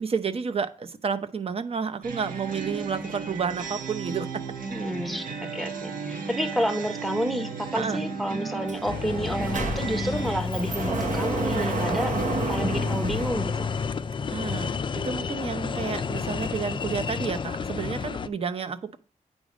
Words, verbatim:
Bisa jadi juga setelah pertimbangan malah aku nggak memilih melakukan perubahan apa pun gitu kan. Mmm, oke oke. Tapi kalau menurut kamu nih, kapan sih Heeh. kalau misalnya opini orang lain itu justru malah lebih membantu kamu nih daripada malah bikin kamu bingung gitu? Nah, itu mungkin yang kayak misalnya dengan kuliah tadi ya, Kak, sebenarnya kan bidang yang aku